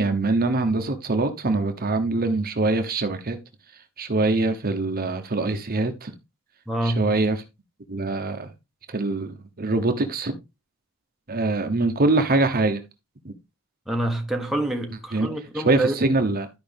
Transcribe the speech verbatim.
يعني بما إن أنا هندسة اتصالات فأنا بتعلم شوية في الشبكات، شوية في ال في الأيسيهات، اه شوية في ال في الروبوتكس، آه، من كل حاجة حاجة. انا كان حلمي يعني حلمي في يوم من شوية في الايام. السيجنال.